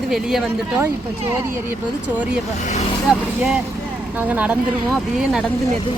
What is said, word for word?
வெளியே வந்துட்டோம். இப்போ சோறு எறிய போது சோறியை அப்படியே நாங்கள் நடந்துருவோம். அப்படியே நடந்து மெது